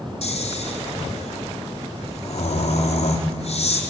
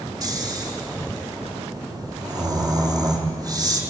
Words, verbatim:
(no speech)